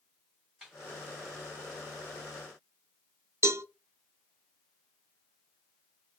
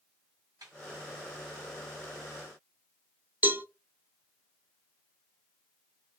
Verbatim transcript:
(no speech)